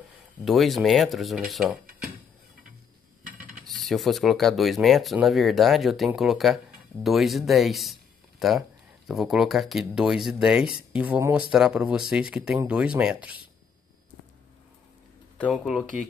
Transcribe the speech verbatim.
dois metros, olha só. Se eu fosse colocar dois metros, na verdade eu tenho que colocar dois e dez, tá? Eu vou colocar aqui dois e dez e vou mostrar para vocês que tem dois metros. Então eu coloquei